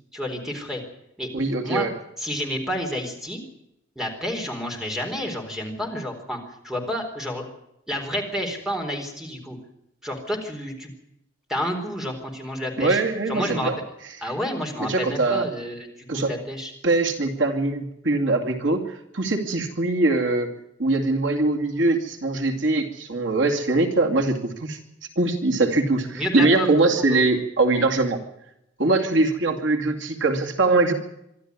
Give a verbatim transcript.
Tu vois, les thés frais. Mais Oui, OK, moi, ouais. si j'aimais pas les ice tea, la pêche, j'en mangerai jamais, genre j'aime pas, genre enfin, je vois pas, genre la vraie pêche, pas en ice tea du coup. Genre toi, tu tu tu as un goût, genre quand tu manges la pêche. Ouais, ouais, Genre moi, moi je me j'aime bien. rappelle. Ah ouais, moi je me Mais tu vois, rappelle quand même pas t'as, de- du que goût ce de la soit pêche. pêche, nectarine, prune, abricot, tous ces petits fruits euh, où il y a des noyaux au milieu et qui se mangent l'été et qui sont euh, ouais, sphériques, là, moi je les trouve tous, je trouve qu'ils ça tue tous. Mieux que Les la meilleurs pour pomme, moi, c'est les. Ah oui, largement. Pour moi, tous les fruits un peu exotiques comme ça, c'est pas vraiment exotique.